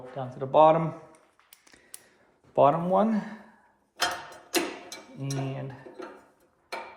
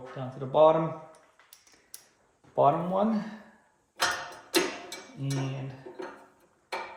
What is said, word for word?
Down to the bottom, bottom one, and